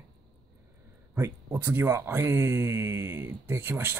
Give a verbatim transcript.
はい、お次は、はい、できました。